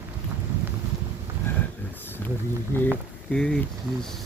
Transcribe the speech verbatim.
Sorry,